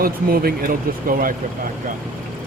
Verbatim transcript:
While it's moving, it'll just go right back up.